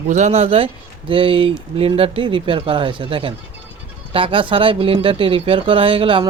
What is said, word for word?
বোঝা না যায় যে এই ব্লেন্ডারটি রিপেয়ার করা হয়েছে। দেখেন টাকা ছাড়াই ব্লেন্ডারটি রিপেয়ার করা হয়ে গেলে আমরা